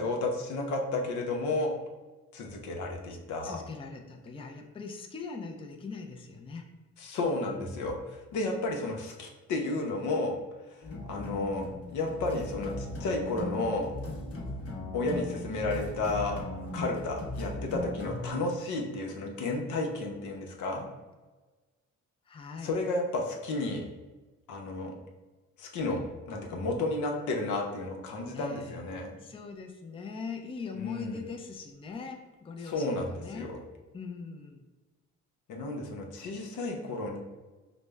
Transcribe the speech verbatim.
上達しなかったけれども続けられていた。続けられたと。いや、やっぱり好きではないとできないですよね。そうなんですよ。でやっぱりその好きっていうのもあのやっぱりそのちっちゃい頃の親に勧められたカルタやってた時の楽しいっていうその原体験っていうんですか、はい。それがやっぱ好きにあの好きのなんていうか元になってるなっていうのを感じたんですよね。そうですね。いい思い出ですしね。ご両そう親なんですよ。とね。うん。でなんでその小さい頃